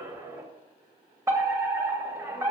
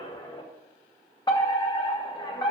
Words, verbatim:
(no speech)